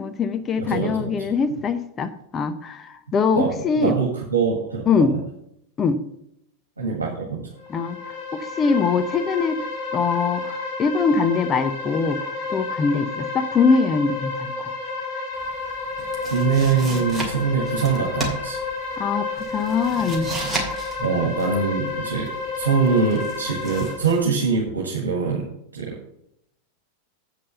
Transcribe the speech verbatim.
뭐 재밌게 맞아, 맞아. 다녀오기는 했어, 했어. 아, 너 어, 혹시, 나도 그거 응, 들었거든. 응. 아니, 말해, 먼저. 아, 혹시 뭐 최근에 어 일본 간데 말고 또 간데 있었어? 국내 여행도 괜찮고. 국내 여행은 최근에 부산 갔다 왔지. 아, 부산. 어, 나는 이제 서울 지금, 서울 출신이고 지금은 이제